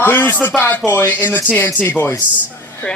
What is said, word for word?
Who's the bad boy in the T N T Boys?